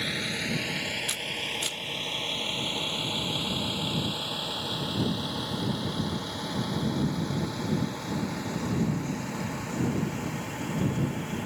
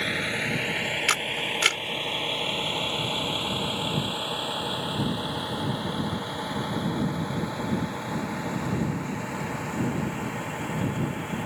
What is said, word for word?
(no speech)